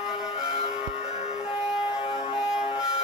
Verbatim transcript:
(no speech)